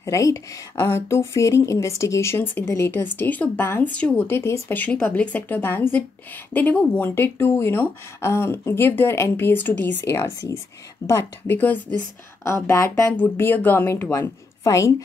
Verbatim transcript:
Right right? uh, तो fairing investigations in the later stage. तो banks जो होते थे, specially public sector banks, they never wanted to you know give their NPS to these ARCs, but because this bad bank would be a government one, fine,